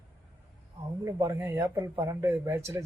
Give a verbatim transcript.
அவங்களும் பாருங்கள் ஏப்ரல் பன்னெண்டு பேட்சில்